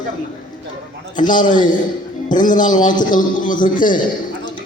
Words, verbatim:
அன்னாரை பிறந்தநாள் வாழ்த்துக்கள் கூறுவதற்கு